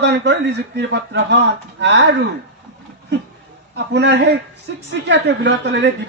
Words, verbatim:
প্ৰদান কৰি নিযুক্তিৰ পত্ৰখন আৰু আপোনাৰ সেই চিকচিকীয়া টেবুলৰ তলেৰে